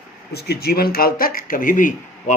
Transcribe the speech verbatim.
उसके जीवन काल तक कभी भी